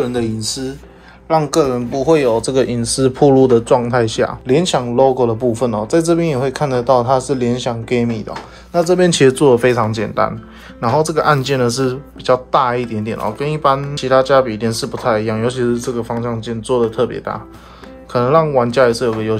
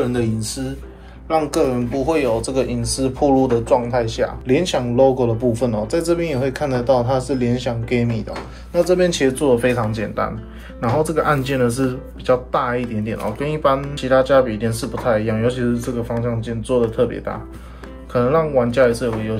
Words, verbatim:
人的隐私，让个人不会有这个隐私暴露的状态下。联想 logo 的部分哦，在这边也会看得到它是联想 Gaming 的、哦。那这边其实做的非常简单，然后这个按键呢是比较大一点点哦，跟一般其他家笔电是不太一样，尤其是这个方向键做的特别大，可能让玩家也是有个游戏。